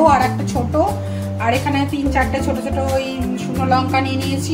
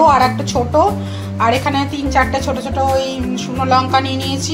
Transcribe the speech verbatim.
আর একটা ছোট, আর এখানে তিন চারটে ছোট ছোট ওই শুকনো লঙ্কা নিয়ে নিয়েছি।